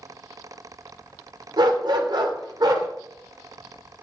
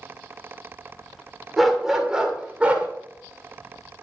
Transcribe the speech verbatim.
(no speech)